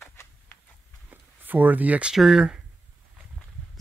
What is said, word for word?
for the exterior.